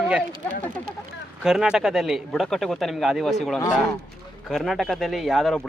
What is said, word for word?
ಕರ್ನಾಟಕದಲ್ಲಿ ಬುಡಕಟ್ಟು ಗೊತ್ತಾ ನಿಮ್ಗೆ ಆದಿವಾಸಿಗಳು ಅಂತ? ಕರ್ನಾಟಕದಲ್ಲಿ ಯಾವ್ದಾರ